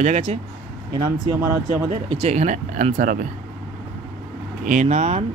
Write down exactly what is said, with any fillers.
বোঝা গেছে। এনানসিওমার হচ্ছে আমাদের হচ্ছে এখানে অ্যান্সার হবে এনান